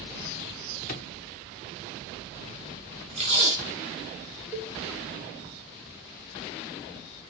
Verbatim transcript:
(no speech)